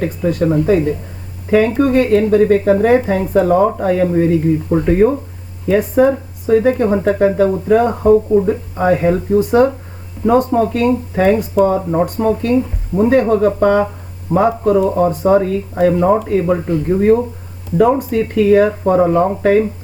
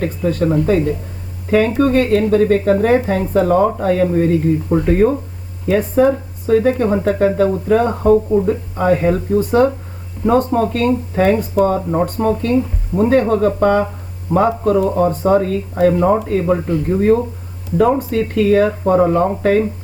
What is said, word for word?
Expression ಅಂತ ಇದೆ. Thank ಯುಗೆ ಏನು ಬರಿಬೇಕಂದ್ರೆ thanks a lot, I am very grateful to you. Yes sir. So ಇದಕ್ಕೆ ಹೊಂದತಕ್ಕಂಥ ಉತ್ತರ how could I help you sir. No smoking, thanks for not smoking. ಮುಂದೆ ಹೋಗಪ್ಪ, ಮಾಫ್ ಕರೋ R sorry, I am not able to give you. Don't sit here for a long time,